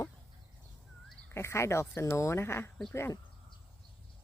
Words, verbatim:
คล้ายๆดอกสโนนะคะเพื่อนๆ